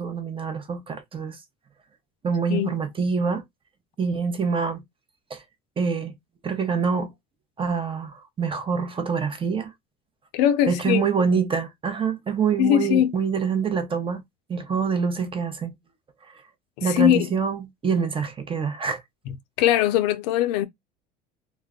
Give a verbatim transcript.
nominada a los Oscars, entonces fue muy Sí. informativa y encima eh, creo que ganó a mejor fotografía. Creo que De hecho es sí. muy bonita, ajá, es muy, Sí, sí, muy, sí. muy interesante la toma, el juego de luces que hace, la Sí, transición y el mensaje que da. claro, sobre todo el